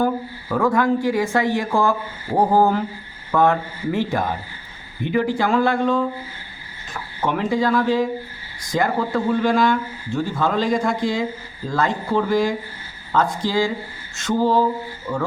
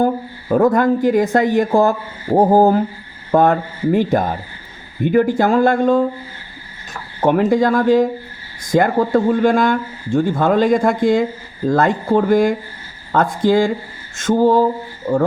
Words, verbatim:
রোধাঙ্কের SI একক ohm per metre. ভিডিওটি কেমন লাগলো কমেন্টে জানাবে, শেয়ার করতে ভুলবে না। যদি ভালো লেগে থাকে লাইক করবে। আজকের শুভ